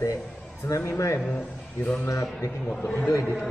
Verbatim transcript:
で津波前もいろんな出来事、ひどい出来事